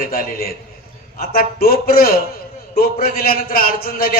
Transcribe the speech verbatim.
आलेले आहेत. आता टोपर टोपर दिल्यानंतर अडचण झाली.